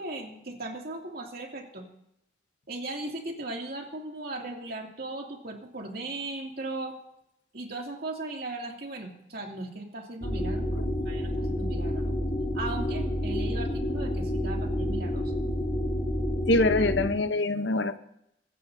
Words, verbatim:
que, que está empezando como a hacer efecto. Ella dice que te va a ayudar como a regular todo tu cuerpo por dentro y todas esas cosas, y la verdad es que bueno, o sea, no es que está haciendo milagros, no está haciendo milagros, ¿no? Aunque he leído artículos de que sí da pastillas milagrosas. Sí, verdad, yo también he leído muy bueno.